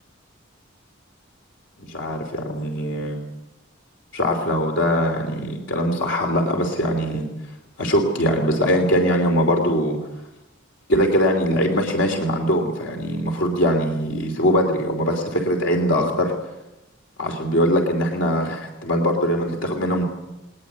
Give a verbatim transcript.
مش عارف يعني، مش عارف لو ده يعني كلام صح ولا لأ، بس يعني أشك يعني. بس أيا كان يعني هما برضو كده كده يعني اللعيب ماشي ماشي من عندهم، فيعني المفروض يعني يسيبوه بدري. هما بس فكرة عند أكتر، عشان بيقول لك إن إحنا احتمال برضو ريال مدريد تاخد منهم